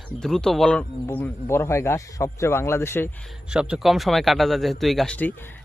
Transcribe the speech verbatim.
দ্রুত বড় হয় গাছ, সবচেয়ে বাংলাদেশে সবচেয়ে কম সময় কাটা যায় যেহেতু এই গাছটি।